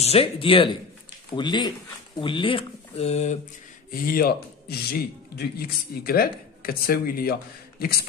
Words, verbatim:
جي ديالي واللي واللي آه هي جي دو اكس ايكغيك كتساوي ليا الاكس